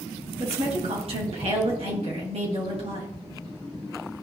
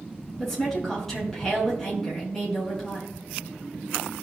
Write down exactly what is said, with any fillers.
But Smerdyakov turned pale with anger and made no reply.